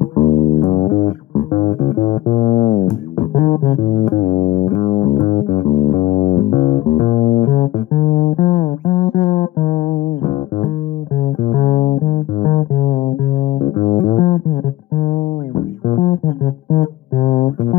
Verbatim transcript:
(no speech)